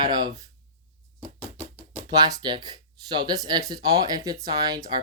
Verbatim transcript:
out of plastic. So this exit, all exit signs are